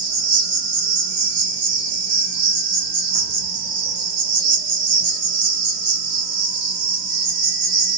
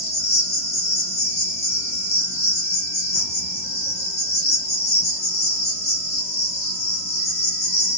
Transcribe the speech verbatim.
(no speech)